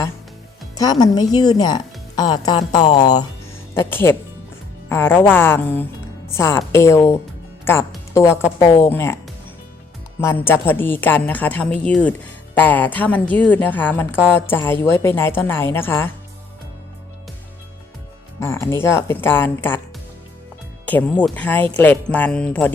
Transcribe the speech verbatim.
ถ้ามันไม่ยืดเนี่ยการต่อตะเข็บระหว่างสาบเอวกับตัวกระโปรงเนี่ยมันจะพอดีกันนะคะถ้าไม่ยืดแต่ถ้ามันยืดนะคะมันก็จะย้วยไปไหนต่อไหนนะคะอ่าอันนี้ก็เป็นการกัดเข็มหมุดให้เกล็ดมันพอ